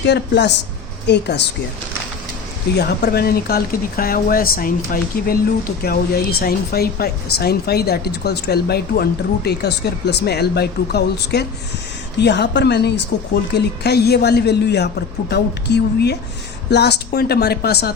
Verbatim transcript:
Square plus ए का square. तो यहाँ पर मैंने निकाल के दिखाया हुआ है साइन फाइव की वैल्यू, तो क्या हो जाएगी sign five sine five that is equals to L by two under root ए का स्क्वायर प्लस में एल बाई टू का होल स्क्वायर। तो यहाँ पर मैंने इसको खोल के लिखा है, ये वाली वैल्यू यहाँ पर पुट आउट की हुई है। लास्ट पॉइंट हमारे पास आता